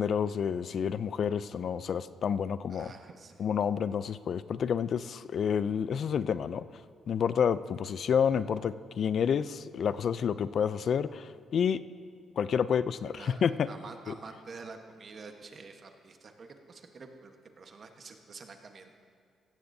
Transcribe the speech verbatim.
de si eres mujer, esto no serás tan bueno como, como un hombre, entonces pues prácticamente es el, eso es el tema, ¿no? No importa tu posición, no importa quién eres, la cosa es lo que puedas hacer y cualquiera puede cocinar. Ama- amante de la comida, chef, artistas, cualquier cosa que, que personas que se ofrecen a cambiar.